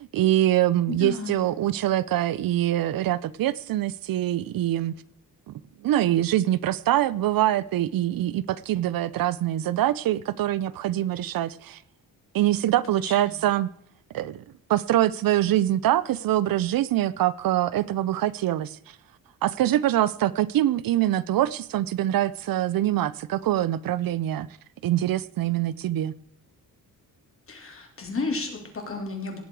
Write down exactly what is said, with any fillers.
И м, есть Да. у у человека и ряд ответственностей, и, м, ну, и жизнь непростая бывает, и, и, и подкидывает разные задачи, которые необходимо решать. И не всегда получается э, построить свою жизнь так и свой образ жизни, как э, этого бы хотелось. А скажи, пожалуйста, каким именно творчеством тебе нравится заниматься? Какое направление интересно именно тебе? Ты знаешь, вот пока у меня не было